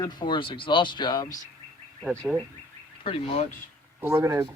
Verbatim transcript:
Good for is exhaust jobs. That's it? Pretty much. But we're going to